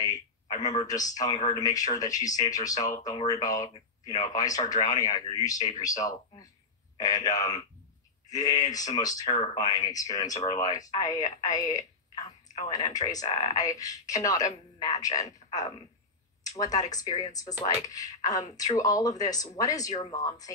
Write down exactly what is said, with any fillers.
I remember just telling her to make sure that she saves herself. Don't worry about, you know, if I start drowning out here, you save yourself. Mm. And um, it's the most terrifying experience of our life. I, I, oh, and Andresa, I cannot imagine um, what that experience was like. Um, through all of this, what is your mom thinking?